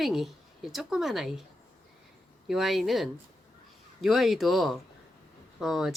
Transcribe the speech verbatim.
이 조그만 아이. 이 아이는 이 아이도 어